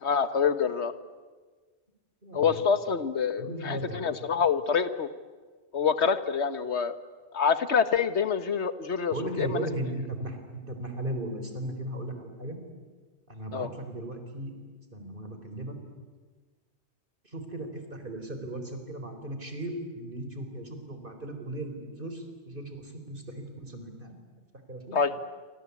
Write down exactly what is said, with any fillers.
اه طبيب جراح. هو صوته اصلا ب- في حته تانيه بصراحه، وطريقته هو كاركتر يعني. هو على فكره هتلاقي دايما جورج جورج بقول لك وسوف، يا ايه، اما ناس. بقول ايه، انت ابن انت ابن حلال والله. استنى كده هقول لك على حاجه. انا هبعت اه لك دلوقتي، استنى وانا بكلمك. شوف كده، افتح رساله الواتساب كده، بعت لك شير اليوتيوب كده. شوف، بعت لك اغنيه لجورج جورج وسوف، مستحيل تكون سمعتها. افتح كده شوف. طيب